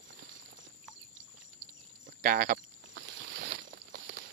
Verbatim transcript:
ปากกาครับ